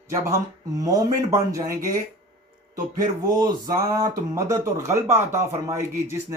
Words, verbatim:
जब हम मोमिन बन जाएंगे तो फिर वो जात मदद और गलबा अता फरमाएगी जिसने